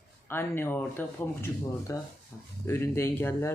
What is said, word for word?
Anne orada, Pamukçuk orada. Önünde engeller